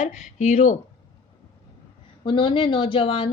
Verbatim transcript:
Hero. उन्होंने नौजवानों